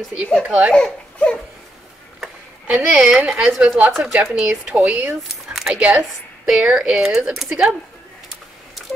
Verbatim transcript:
that you can collect. And then, as with lots of Japanese toys, I guess, there is a piece of gum.